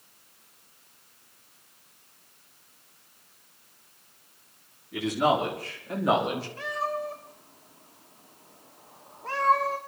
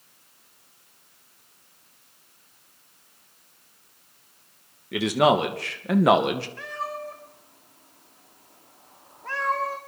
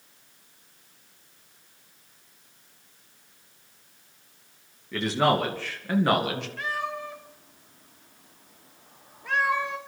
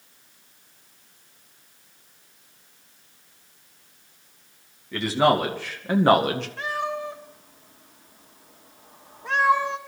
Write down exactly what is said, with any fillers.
It is knowledge, and knowledge